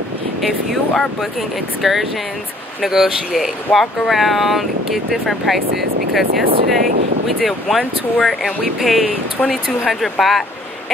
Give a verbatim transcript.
If you are booking excursions, negotiate. Walk around, get different prices, because yesterday we did one tour and we paid twenty-two hundred baht.